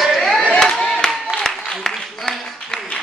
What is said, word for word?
In this last day,